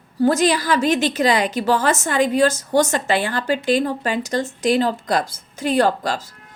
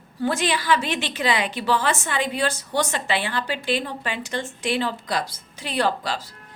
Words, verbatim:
मुझे यहाँ भी दिख रहा है कि बहुत सारे व्यूअर्स हो सकता है यहाँ पे ten of pentacles, ten of cups, three of cups,